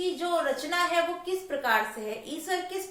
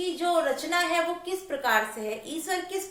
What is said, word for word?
की जो रचना है वो किस प्रकार से है, ईश्वर किस